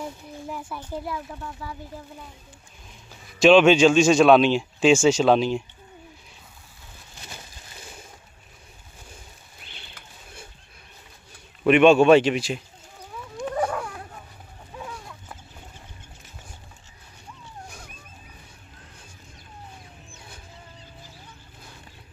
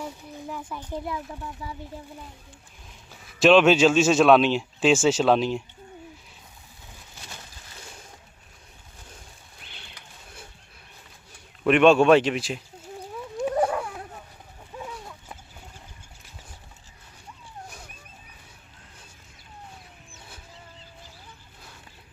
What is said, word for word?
पापा वीडियो बनाएंगे। चलो फिर जल्दी से चलानी है, तेज से चलानी है। पूरी भागो भाई के पीछे।